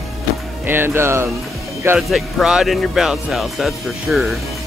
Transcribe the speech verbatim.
And um, you got to take pride in your bounce house, that's for sure.